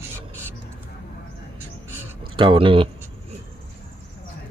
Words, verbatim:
เก้าหนึ่ง